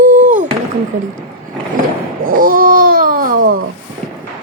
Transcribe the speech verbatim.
অনেকক্ষণ করি। ও